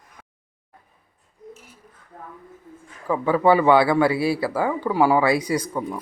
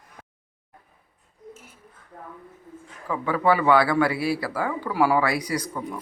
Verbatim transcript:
కొబ్బరి పాలు బాగా మరిగాయి కదా, ఇప్పుడు మనం రైస్ వేసుకుందాం.